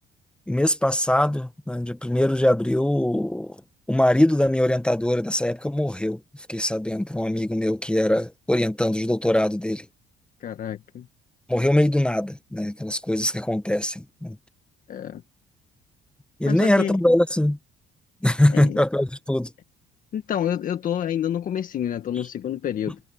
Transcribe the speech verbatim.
E mês passado, né, dia primeiro de abril, o o marido da minha orientadora dessa época morreu. Fiquei sabendo por um amigo meu que era orientando de doutorado dele. Caraca. Morreu meio do nada, né? Aquelas coisas que acontecem, né? É. Ele Mas nem era tão aqui. velho assim, é, apesar de tudo. Então, eu, eu tô ainda no comecinho, né? Tô no segundo período.